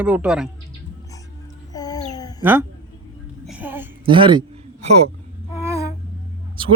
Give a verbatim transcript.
விட்டு வரேன். ஆ யாரு? ஓ